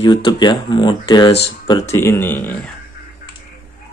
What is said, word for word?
YouTube ya, model seperti ini.